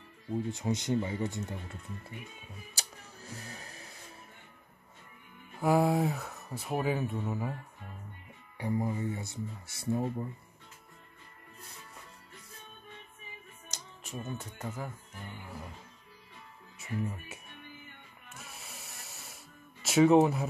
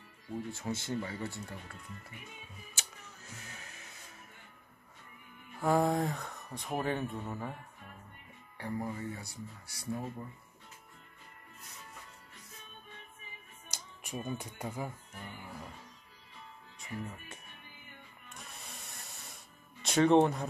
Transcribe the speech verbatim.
오히려 정신이 맑아진다고 그러던데. 아휴, 서울에는 눈 오나? 어, 엠알아이 아줌마 스노우볼. 조금 됐다가 어, 종료할게. 즐거운 하루